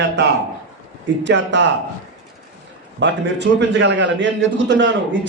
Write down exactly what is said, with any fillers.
ఇచ్చేస్తా బట్ మీరు చూపించగలగాలి. నేను వెతుకుతున్నాను.